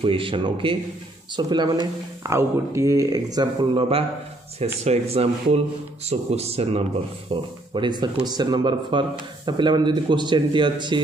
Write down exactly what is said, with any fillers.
question okay so पिला माने आउ गोटे एग्जांपल नबा शेष example so question number four what is the question number four तो पिला माने जदी क्वेश्चन टी अछि